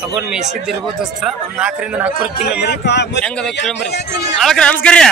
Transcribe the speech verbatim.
ತಗೊಂಡ್ ಮೇಯಿಸಿದ್ದು ಇರ್ಬೋದು ದೋಸ್ತರ. ಒಂದ್ ನಾಲ್ಕರಿಂದ ನಾಲ್ಕೂವರೆ ತಿಂಗಳ ಮರಿ ಹೆಂಗದ ಕೇಳಂಬರಿ. ನಾಲ್ಕರ ನಮಸ್ಕಾರ.